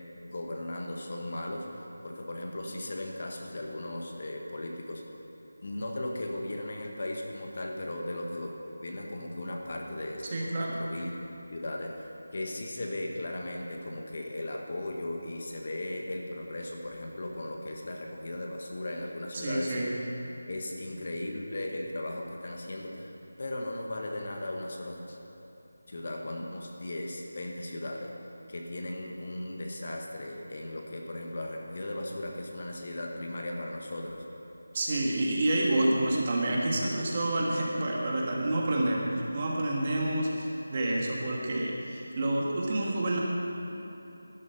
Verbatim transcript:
gobernando son malos, porque por ejemplo sí se ven casos de algunos eh, políticos, no de los que gobiernan el país como tal, pero de los que gobiernan como que una parte de eso, sí, claro, ciudades, que sí se ve claramente como que el apoyo y se ve el progreso, por ejemplo, con lo que es la recogida de basura en algunas ciudades. Sí, sí. Es increíble el trabajo que están haciendo, pero no nos vale de nada una sola ciudad cuando tenemos diez, veinte ciudades que tienen un desastre en lo que es, por ejemplo, la recogida de basura, que es una necesidad primaria para nosotros. Sí, y, y ahí voy con eso también. Aquí en San Cristóbal, bueno, la verdad, no aprendemos, no aprendemos de eso, porque los últimos gobernadores